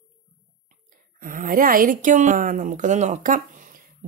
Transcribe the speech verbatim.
ആരായിരിക്കും? ആ നമുക്കൊന്ന് നോക്കാം.